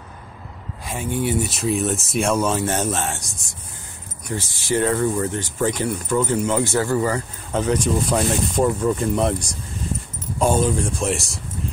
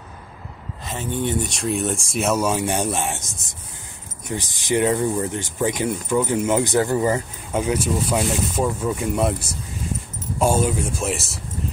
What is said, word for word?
hanging in the tree. Let's see how long that lasts. There's shit everywhere. There's breaking, broken mugs everywhere. I bet you we'll find like four broken mugs all over the place.